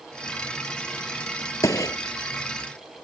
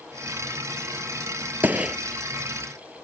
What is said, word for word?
(no speech)